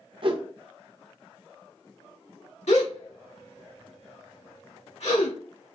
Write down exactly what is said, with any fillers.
(no speech)